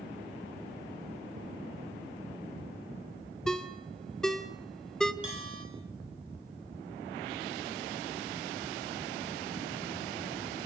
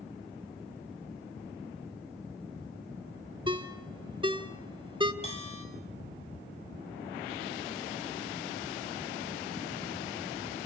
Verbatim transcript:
(no speech)